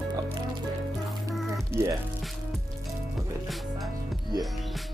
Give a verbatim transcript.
Oh. Yeah. Okay. Yeah.